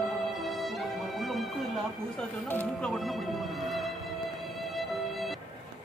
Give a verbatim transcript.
உள்ள முக்கு இல்லை புதுசாக சொன்னால் மூக்கில் மட்டும் பிடிக்க மாட்டேங்குது.